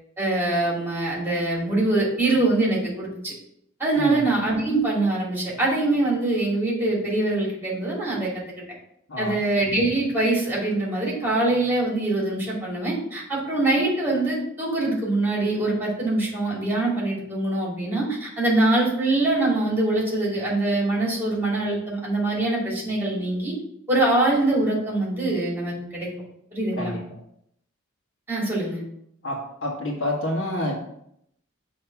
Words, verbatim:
அ ம அந்த முடிவு தீர்வு வந்து எனக்கு குடுத்துச்சு. அதனால ம். நான் அதையும் பண்ண ஆரம்பிச்சேன். அதையுமே வந்து எங்க வீட்டு பெரியவர்கள் கிட்ட இருந்து தான் நான் அத கத்துக்கிட்டேன். அது ஆ. டெய்லி ட்வைஸ் அப்படின்ற மாதிரி காலையில வந்து இருபது நிமிஷம் பண்ணுவேன். அப்புறம் நைட்டு வந்து தூங்குறதுக்கு முன்னாடி ஒரு பத்து நிமிஷம் தியானம் பண்ணிட்டு தூங்கணும் அப்படின்னா, அந்த நாள் ஃபுல்லா நம்ம வந்து உழைச்சதுக்கு அந்த மனசோர்வு, மன அழுத்தம் அந்த மாரியான பிரச்சனைகள் நீங்கி, ஒரு ஆழ்ந்த உறக்கம் வந்து நமக்கு கிடைக்கும். புரியுதுங்களா? கண்டிப்பா. ஆ சொல்லுங்க. அப் அப்படி பார்த்தோம்னா